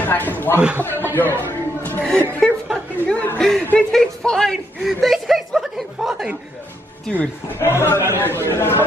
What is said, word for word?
They're fucking good. They taste fine. They taste fucking fine. Dude.